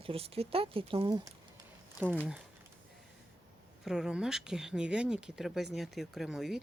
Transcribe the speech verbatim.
розквітати, тому, тому про ромашки, нів'яники треба зняти окремо відео.